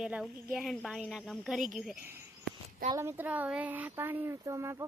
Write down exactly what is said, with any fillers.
પેલા ઉગી ગયા છે ને પાણીના કામ કરી ગયું છે. ચાલો મિત્રો હવે પાણી તો મારા